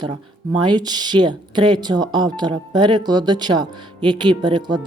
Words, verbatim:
автора, мають ще третього автора, перекладача, який перекладає